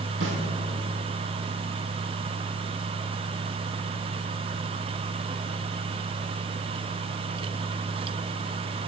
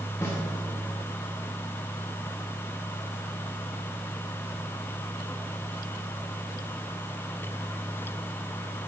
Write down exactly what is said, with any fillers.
(no speech)